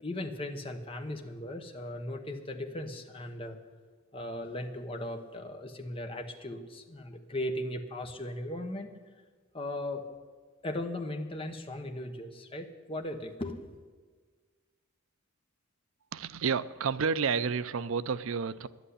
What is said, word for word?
Even friends and families members uh, notice the difference and uh, uh, learn to adopt uh, similar attitudes and creating a positive environment uh, around the mental and strong individuals, right? What do you think? Yeah, completely agree from both of your thoughts.